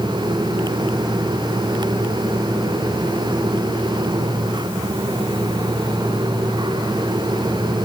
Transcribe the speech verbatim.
(no speech)